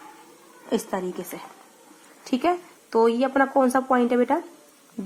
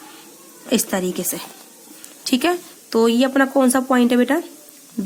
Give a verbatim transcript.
इस तरीके से, ठीक है। तो ये अपना कौन सा पॉइंट है बेटा,